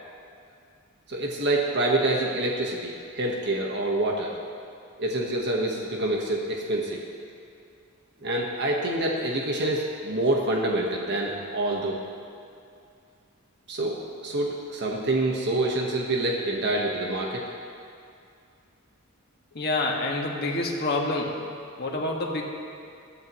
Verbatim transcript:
So it's like privatizing electricity, healthcare, or water. Essential services become ex- expensive. And I think that education is more fundamental than all those. So, should something so essential be left entirely to the market? Yeah, and the biggest problem, what about the big